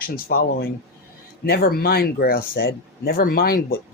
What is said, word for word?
actions following. Never mind, Grail said. Never mind what